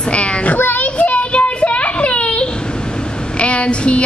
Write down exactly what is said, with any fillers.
and and he